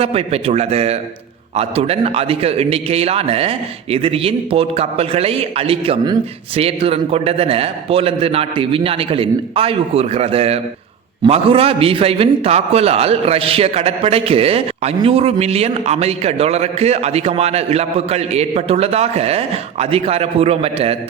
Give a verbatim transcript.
சிறப்பை பெற்றுள்ளது. அத்துடன் அதிக எண்ணிக்கையிலான எதிரியின் போர்க்கப்பல்களை அழிக்கும் செயற்திறன் கொண்டதென போலந்து நாட்டு விஞ்ஞானிகளின் ஆய்வு கூறுகிறது. மகுரா பி ஐந்தின் தாக்குதலால் ரஷ்ய கடற்படைக்கு ஐநூறு மில்லியன் அமெரிக்க டாலருக்கு அதிகமான இழப்புகள் ஏற்பட்டுள்ளதாக அதிகாரப்பூர்வமற்ற